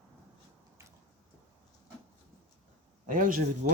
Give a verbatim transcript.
A jakże wy dwoje